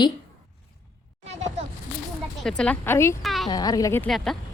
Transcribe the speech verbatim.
तर चला आरोही आरोहीला घेतले आता